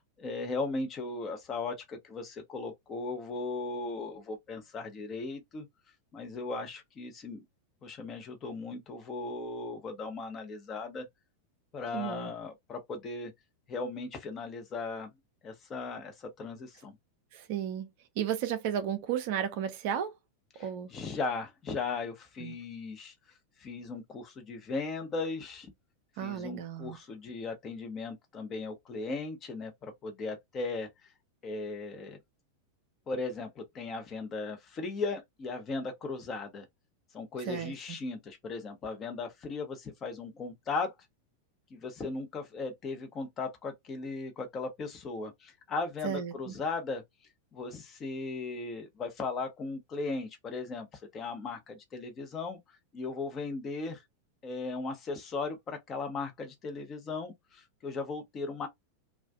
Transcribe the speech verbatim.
É, realmente eu essa ótica que você colocou, eu vou vou pensar direito, mas eu acho que se poxa, me ajudou muito, eu vou vou dar uma analisada Que bom. para para poder realmente finalizar essa essa transição. Sim. E você já fez algum curso na área comercial? Ou Já, já eu fiz fiz um curso de vendas, Ah, fiz um legal. curso de atendimento também ao cliente, né, para poder até, eh, por exemplo, tem a venda fria e a venda cruzada, são coisas Certo. distintas. Por exemplo, a venda fria você faz um contato que você nunca eh, teve contato com aquele com aquela pessoa. A venda Certo. cruzada, você vai falar com o cliente, por exemplo, você tem uma marca de televisão e eu vou vender, eh, um acessório para aquela marca de televisão, que eu já vou ter uma